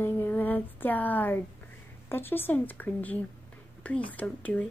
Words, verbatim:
Let's start. That just sounds cringy. Please don't do it.